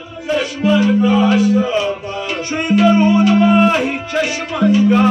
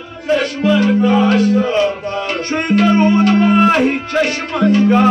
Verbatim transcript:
چشمن گاشت چه درود ماهی چشمن گاشت